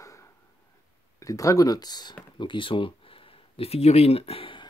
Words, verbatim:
les Dragonauts. Donc ils sont des figurines